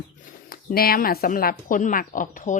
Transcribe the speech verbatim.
แหนมอ่ะสำหรับคนหมักออกโทน